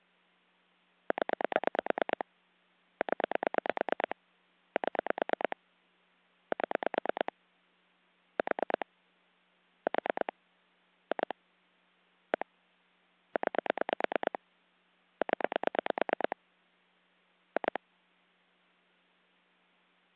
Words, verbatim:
(no speech)